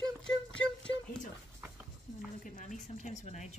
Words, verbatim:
Jump, jump, jump, jump. Hazel, you want to look at Mommy? Sometimes when I jump,